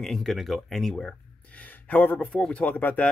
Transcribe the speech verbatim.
ain't gonna go anywhere. However, before we talk about that,